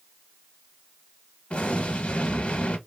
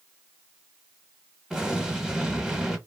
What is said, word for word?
(no speech)